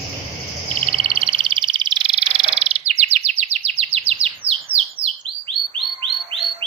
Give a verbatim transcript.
(no speech)